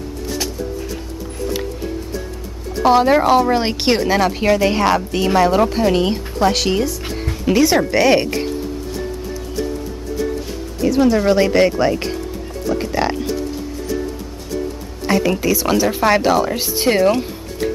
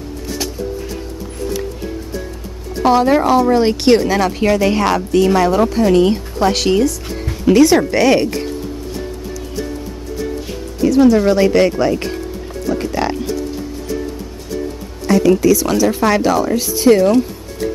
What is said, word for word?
Oh, they're all really cute. And then up here they have the My Little Pony plushies. And these are big. These ones are really big, like, look at that. I think these ones are five dollars too.